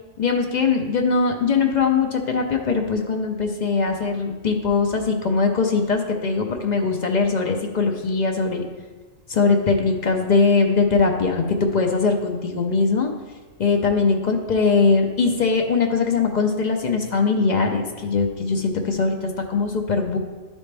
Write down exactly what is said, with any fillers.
Digamos que yo no, yo no he probado mucha terapia, pero pues cuando empecé a hacer tipos así como de cositas que te digo, porque me gusta leer sobre psicología, sobre, sobre técnicas de, de terapia que tú puedes hacer contigo mismo, eh, también encontré, hice una cosa que se llama constelaciones familiares, que yo, que yo siento que eso ahorita está como súper